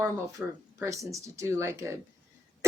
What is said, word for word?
normal for persons to do like a